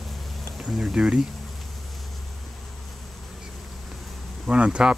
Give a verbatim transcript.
doing their duty. The one on top